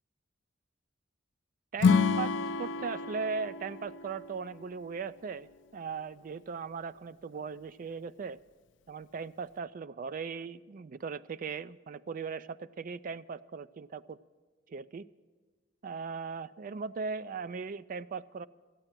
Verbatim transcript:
Time pass করতে আসলে time pass করার তো অনেকগুলি ওয়ে আছে। আহ, যেহেতু আমার এখন একটু বয়স বেশি হয়ে গেছে, এখন টাইম পাসটা আসলে ঘরেই ভিতরে থেকে মানে পরিবারের সাথে থেকেই টাইম পাস করার চিন্তা করছি আর কি। আহ, এর মধ্যে আমি টাইম পাস করার